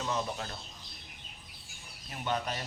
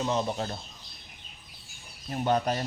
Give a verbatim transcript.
Mga bakado. Yung bata yan.